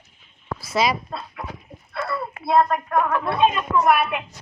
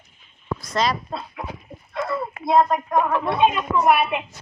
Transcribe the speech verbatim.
Все. Я такого не можу рахувати.